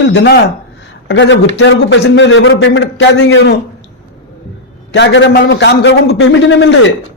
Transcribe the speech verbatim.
देना। अगर जब गुत्थियारों को पैसे में लेबर पेमेंट क्या देंगे उन्होंने, क्या करें मालूम, काम करो उनको पेमेंट ही नहीं मिल रही।